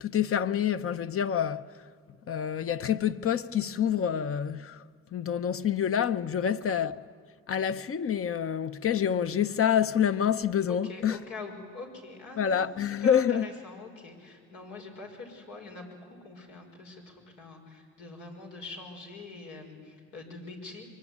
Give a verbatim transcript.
tout est fermé. Enfin, je veux dire, il euh, euh, y a très peu de postes qui s'ouvrent euh, dans, dans ce milieu-là, donc je reste à, à l'affût, mais euh, en tout cas, j'ai j'ai ça sous la main si besoin. Ok, au cas où. Ok. Ah, Voilà. super intéressant. Ok. Non, moi, j'ai pas fait le choix. Il y en a beaucoup qui ont fait un peu ce truc-là, hein, de vraiment de changer euh, euh, de métier.